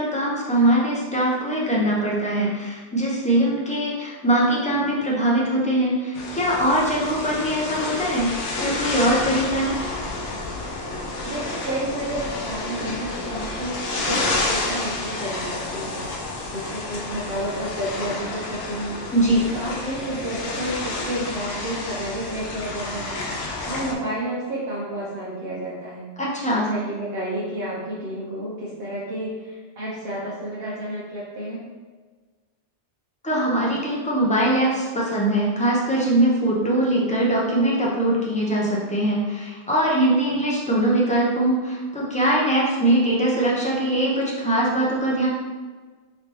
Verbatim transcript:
काम सामान्य स्टाफ को ही करना पड़ता है, जिससे उनके बाकी काम भी प्रभावित होते हैं। क्या और जगहों पर भी ऐसा होता है या कोई और तरीका है? देखिए, कई जगह सरकारी कर्मचारियों को सीधे प्रशिक्षण भी दिया जाता है, जिससे वे घटनाओं को जल्दी अपना सकें। जी। साथ ही कुछ जगहों पर डिजिटल मॉनिटरिंग प्रणाली तय किया जाता है और मोबाइल ऐप से काम को आसान किया जाता है। अच्छा। अच्छा, ये बताइए कि आपकी टीम को किस तरह के ऐप्स ज़्यादा सुविधाजनक लगते हैं? तो हमारी टीम को मोबाइल ऐप्स पसंद है, खासकर जिनमें फोटो लेकर डॉक्यूमेंट अपलोड किए जा सकते हैं और हिंदी इंग्लिश दोनों विकल्प हों। तो क्या इन ऐप्स में डेटा सुरक्षा के लिए कुछ खास बातों का ध्यान